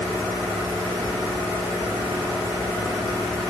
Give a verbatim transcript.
(no speech)